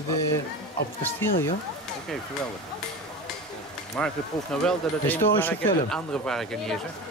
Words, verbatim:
De, op het kasteel, joh. Oké, okay, geweldig. Maar ik geloof nou wel dat het historische een, varken, een andere varken niet is, hè?